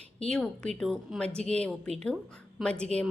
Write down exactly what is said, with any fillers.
ಈ ಉಪ್ಪಿಟ್ಟು ಮಜ್ಜಿಗೆ ಉಪ್ಪಿಟ್ಟು ಮಜ್ಜಿಗೆ